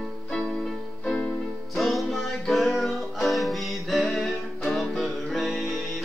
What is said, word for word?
Told my girl I'd be there operating